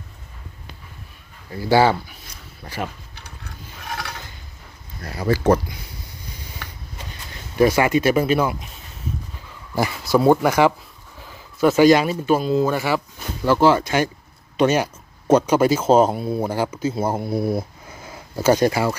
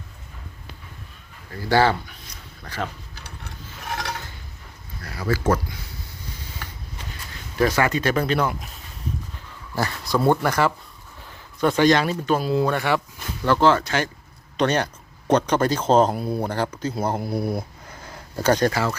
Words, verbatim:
อันนี้ด้ามนะครับเอาไปกดเดี๋ยวสาธิตให้เบิ่งพี่น้องนะสมมุตินะครับส่วนสายยางนี่เป็นตัวงูนะครับแล้วก็ใช้ตัวเนี้ยกดเข้าไปที่คอของงูนะครับที่หัวของงูแล้วก็ใช้เท้า